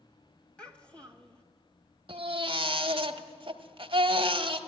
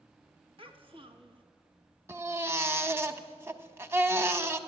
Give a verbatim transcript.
Axel.